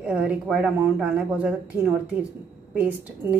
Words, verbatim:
required amount डालना है, बहुत ज़्यादा थिन और थिन पेस्ट नहीं